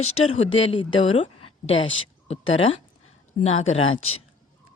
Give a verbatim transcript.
Minister ಹುದ್ದೆಯಲ್ಲಿ ಇದ್ದವರು dash. ಉತ್ತರ ನಾಗರಾಜ್.